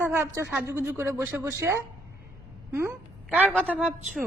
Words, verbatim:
ভাবছো সাজুগুজু করে বসে বসে? হুম, কার কথা ভাবছো?